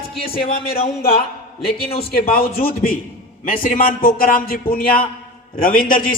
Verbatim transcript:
की सेवा में रहूंगा, लेकिन उसके बावजूद भी मैं श्रीमान पोकराम जी पुनिया, रविंदर जी